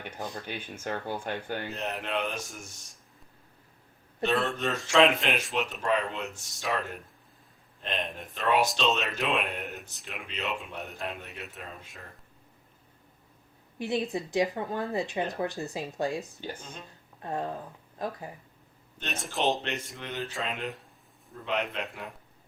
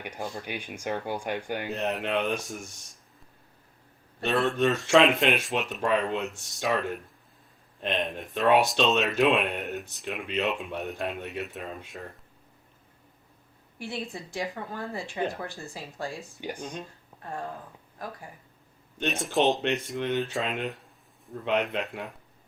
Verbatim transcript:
like a teleportation circle type thing. Yeah, no, this is... They're, they're trying to finish what the Briarwoods started. And if they're all still there doing it, it's going to be open by the time they get there, I'm sure. You think it's a different one that transports yeah. to the same place? Yes. Mm-hmm. Oh, okay. It's yeah. a cult, basically. They're trying to revive Vecna.